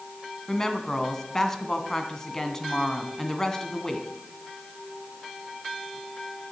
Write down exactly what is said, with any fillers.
Remember, girls, basketball practice again tomorrow and the rest of the week.